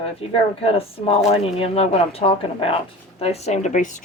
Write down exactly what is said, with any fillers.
If you've ever cut a small onion, you'll know what I'm talking about. They seem to be